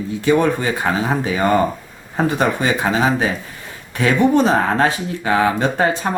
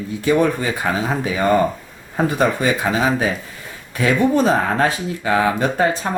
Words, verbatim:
이 개월 후에 가능한데요. 한두 달 후에 가능한데 대부분은 안 하시니까 몇 달 참아